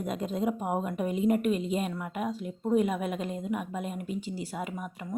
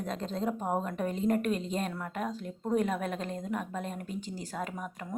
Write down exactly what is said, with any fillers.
దగ్గర దగ్గర పావు గంట వెలిగినట్టు వెలిగాయి అనమాట. అసలు ఎప్పుడు ఇలా వెలగలేదు. నాకు భలే అనిపించింది ఈసారి మాత్రము.